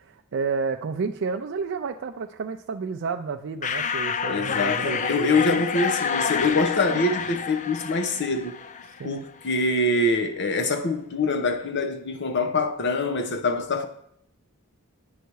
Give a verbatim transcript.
É, com vinte anos ele já vai estar praticamente estabilizado na vida, né? Exato. Eu, eu já não fui assim. Eu gostaria de ter feito isso mais cedo, porque essa cultura daqui de encontrar um patrão, etcétera. Você está